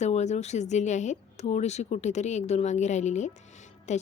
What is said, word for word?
जवळजवळ शिजलेली आहेत. थोडीशी कुठेतरी एक दोन वांगी राहिलेली आहेत.